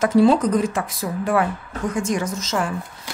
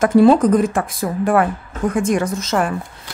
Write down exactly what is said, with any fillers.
так не мог и говорит: так, все, давай, выходи, разрушаем.